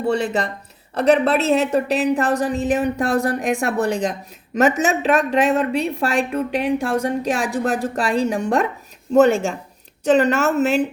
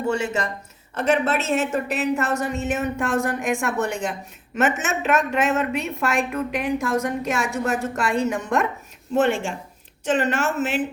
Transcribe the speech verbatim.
बोलेगा, अगर बड़ी है तो टेन थाउजेंड इलेवन थाउजेंड ऐसा बोलेगा। मतलब ट्रक ड्राइवर भी फाइव टू टेन थाउजेंड के आजू बाजू का ही नंबर बोलेगा। चलो नाउ मेन